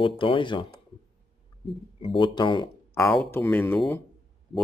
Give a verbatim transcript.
botões, ó, botão alto, menu,